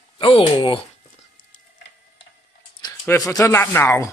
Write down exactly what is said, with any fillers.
Oh! We're for the lap now.